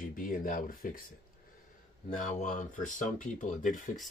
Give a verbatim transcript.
R G B, and that would fix it. Now, um, for some people, it did fix